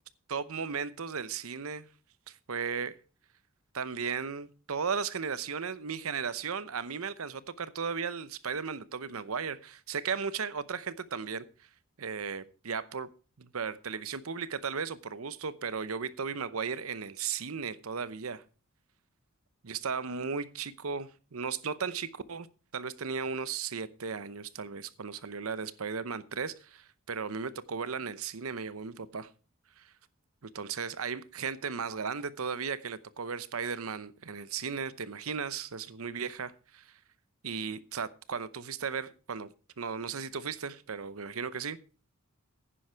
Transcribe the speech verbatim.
top momentos del cine fue también todas las generaciones, mi generación, a mí me alcanzó a tocar todavía el Spider-Man de Tobey Maguire. Sé que hay mucha otra gente también, eh, ya por, por televisión pública tal vez o por gusto, pero yo vi Tobey Maguire en el cine todavía. Yo estaba muy chico, no, no tan chico, tal vez tenía unos siete años tal vez cuando salió la de Spider-Man tres, pero a mí me tocó verla en el cine, me llevó mi papá. Entonces, hay gente más grande todavía que le tocó ver Spider-Man en el cine, ¿te imaginas? Es muy vieja. Y, o sea, cuando tú fuiste a ver, cuando, no, no sé si tú fuiste, pero me imagino que sí.